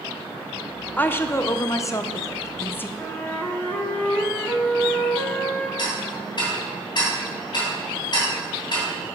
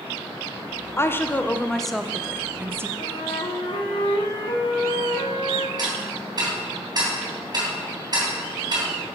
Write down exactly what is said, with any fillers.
I shall go over myself with her in secret.